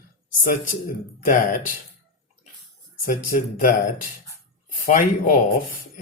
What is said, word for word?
such that such that phi of